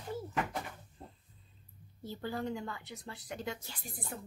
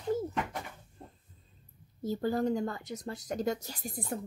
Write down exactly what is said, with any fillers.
You belong in the match as much as anybody. Yes, this is the